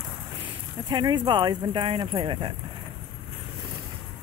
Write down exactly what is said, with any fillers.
That's Henry's ball. He's been dying to play with it.